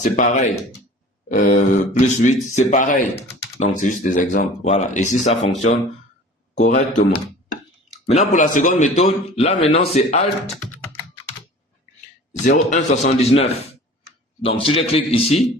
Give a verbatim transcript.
c'est pareil. Euh, plus huit, c'est pareil. Donc, c'est juste des exemples. Voilà. Et si ça fonctionne correctement. Maintenant, pour la seconde méthode, là, maintenant, c'est Alt zéro un soixante-dix-neuf. Donc, si je clique ici,